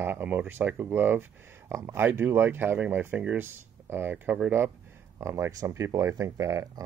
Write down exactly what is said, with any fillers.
not a motorcycle glove. Um, I do like having my fingers uh, covered up. Unlike some people, I think that